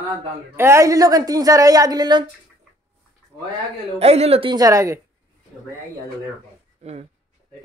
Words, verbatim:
ए आई ले लो कन तीन चार आई आगे ले लो ओए आगे लो ए ले लो तीन चार आगे तो भाई आई आ लो हम्म